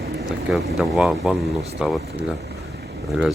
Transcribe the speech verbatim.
таке для ванну ставити для грязі.